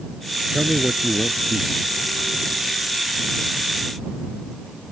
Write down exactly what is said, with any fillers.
Tell me what you want to do.